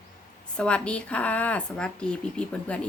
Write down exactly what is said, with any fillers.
สวัสดีค่ะสวัสดีพี่ๆเพื่อนๆ